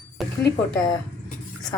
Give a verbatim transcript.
கிள்ளி போட்ட